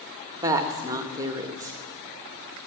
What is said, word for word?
That's my theories.